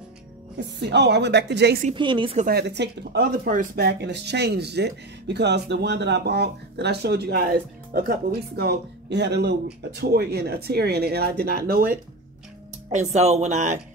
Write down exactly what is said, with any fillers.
Let's see. Oh, I went back to JCPenney's because I had to take the other purse back and exchanged it because the one that I bought that I showed you guys a couple of weeks ago, it had a little a toy in a tear in it, and I did not know it. And so when I